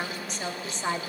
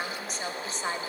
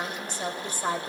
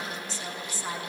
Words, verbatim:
self-decide